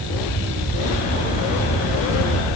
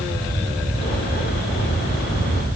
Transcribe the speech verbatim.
(no speech)